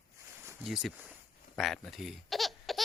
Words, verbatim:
ยี่สิบแปดนาที